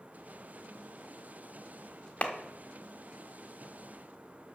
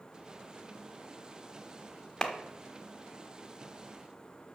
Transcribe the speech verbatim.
(no speech)